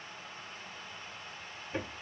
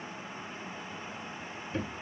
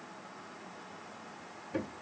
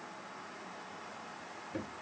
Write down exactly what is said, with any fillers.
(no speech)